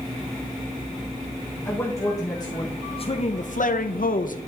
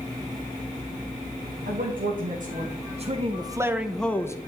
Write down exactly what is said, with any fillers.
I went toward the next one, swinging the flaring hose